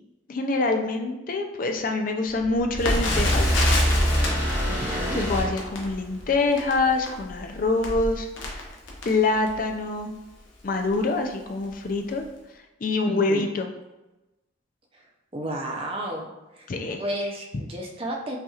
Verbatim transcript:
Generalmente, pues a mí me gustan mucho las lentejas. Lo puedo hacer con lentejas, con arroz, plátano maduro, así como frito, y un huevito. Wow. Sí. Pues yo estaba